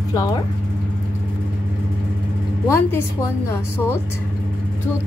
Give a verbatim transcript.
flour, one teaspoon uh, salt, two